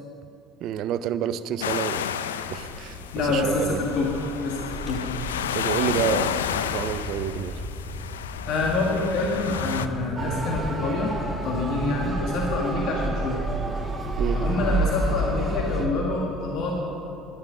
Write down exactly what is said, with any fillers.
امم يعني هو تقريبا بقاله ستين سنة و... لا لسه لا شغال لسه في يعني. اكتوبر لسه في اكتوبر. طب قول لي بقى عمل زي ايه دنيته. آه هو بيتكلم عن ناس كانوا في ايطاليا ايطاليين يعني وسافروا امريكا عشان شغل. امم هم لما سافروا امريكا كانوا بيواجهوا اضطهاد